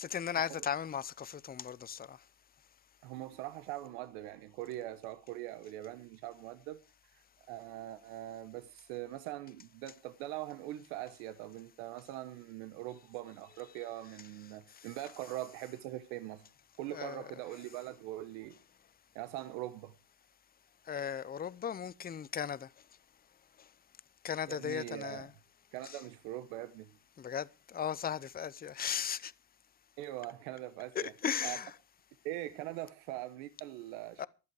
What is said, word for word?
حسيت ان انا عايز اتعامل مع ثقافتهم برضه الصراحه. هم بصراحة شعب مؤدب، يعني كوريا سواء كوريا أو اليابان شعب مؤدب. آه آه بس مثلا ده طب ده لو هنقول في آسيا، طب أنت مثلا من أوروبا من أفريقيا من من باقي القارات تحب تسافر فين مثلا؟ كل قارة كده قول لي بلد وقول لي، يعني مثلا أوروبا. آه، اوروبا ممكن كندا. يا كندا ديت ابني آه، انا. كندا مش في أوروبا يا ابني. بجد اه صح، دي في اسيا. أيوة كندا في آسيا. آه، إيه كندا في أمريكا